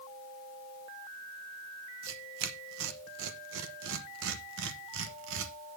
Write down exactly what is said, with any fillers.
(no speech)